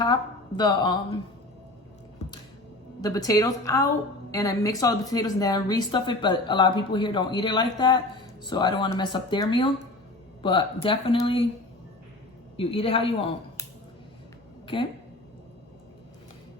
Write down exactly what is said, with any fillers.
pop the um the potatoes out and I mix all the potatoes and then I restuff it, but a lot of people here don't eat it like that, so I don't want to mess up their meal. But definitely you eat it how you want. Okay,